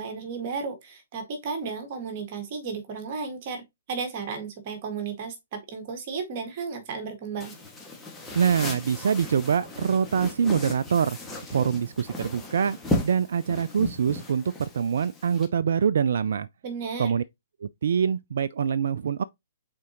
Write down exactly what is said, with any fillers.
energi baru, tapi kadang komunikasi jadi kurang lancar. Ada saran supaya komunitas tetap inklusif dan hangat saat berkembang. Nah, bisa dicoba rotasi moderator, forum diskusi terbuka, dan acara khusus untuk pertemuan anggota baru dan lama. Benar. Komunikasi rutin, baik online maupun